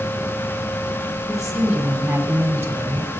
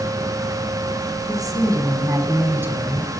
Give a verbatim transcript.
Preceding magnetometer